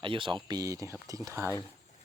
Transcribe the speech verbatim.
อายุสองปีนี่ครับทิ้งท้าย